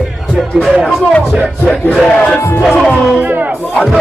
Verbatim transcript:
Check it out. Check, check it out. I know